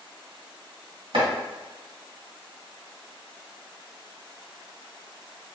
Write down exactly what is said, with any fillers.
(no speech)